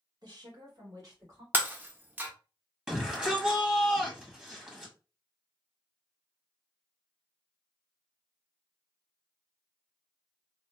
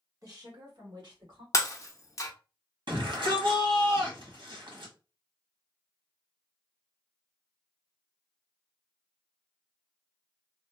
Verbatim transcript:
The sugar from which the con- Come on!